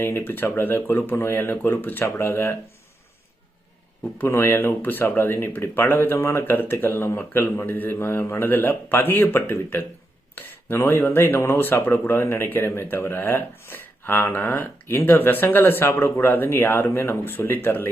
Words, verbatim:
இனிப்பு சாப்பிடாத, கொழுப்பு நோயால்னு கொழுப்பு சாப்பிடாத, உப்பு நோயால்னு உப்பு சாப்பிடாதுன்னு இப்படி பல விதமான கருத்துக்கள் நம் மக்கள் மனித மனதில் பதியப்பட்டு விட்டது. இந்த நோய் வந்தால் இந்த உணவு சாப்பிடக்கூடாதுன்னு நினைக்கிறேமே தவிர, ஆனால் இந்த விஷங்களை சாப்பிடக்கூடாதுன்னு யாருமே நமக்கு சொல்லித்தரலை.